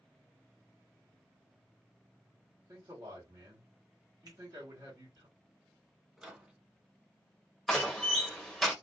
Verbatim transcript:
Thanks alive, man. You think I would have you... T